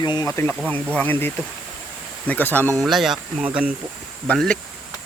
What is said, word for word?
Yung ating nakuhang buhangin dito. May kasamang layak, mga ganun po. Banlik.